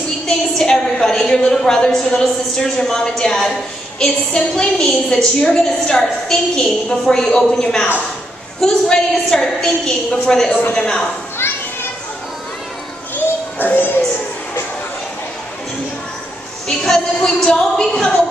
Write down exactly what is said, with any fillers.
sweet things to everybody, your little brothers, your little sisters, your mom and dad, it simply means that you're going to start thinking before you open your mouth. Who's ready to start thinking before they open their mouth? Perfect. Because if we don't become